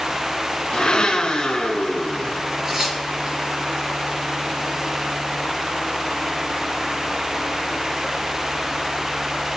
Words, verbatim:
(no speech)